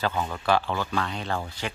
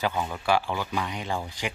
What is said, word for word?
เจ้าของรถก็เอารถมาให้เราเช็ค